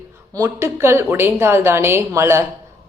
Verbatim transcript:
மொட்டுக்கள் உடைந்தால்தானே மலர்?